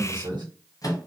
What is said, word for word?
This is